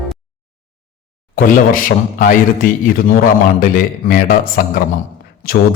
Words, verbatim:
കൊല്ലവർഷം ആയിരത്തി ഇരുന്നൂറാം ആണ്ടിലെ മേട സംക്രമം. ചോദ്യം